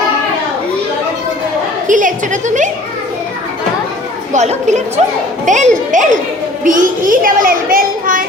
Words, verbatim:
কি লিখছো না তুমি? বলো কি লিখছো? Bell, bell, B E double L, bell হয়।